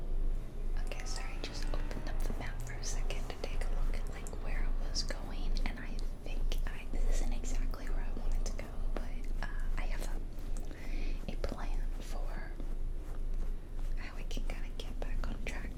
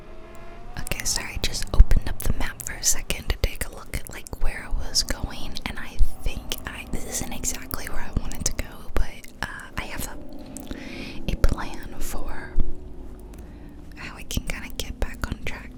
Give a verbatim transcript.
Okay, sorry, just opened up the map for a second to take a look at like where I was going, and I think I this isn't exactly where I wanted to go, but uh, I have a, a plan for how I can kind of get back on track